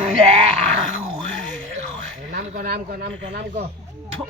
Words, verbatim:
নাম কো নাম কো নাম কো নাম কো